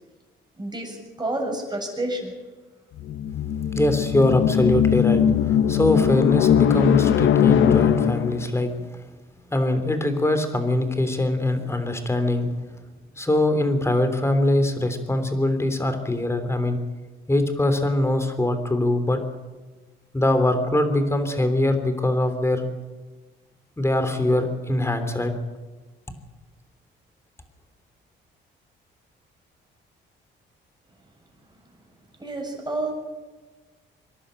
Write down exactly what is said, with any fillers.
This causes frustration. Yes, you're absolutely right. So fairness becomes tricky in joint families. Like, I mean, it requires communication and understanding. So in private families, responsibilities are clearer. I mean, each person knows what to do, but the workload becomes heavier because of their they are fewer in hands, right? Yes, uh,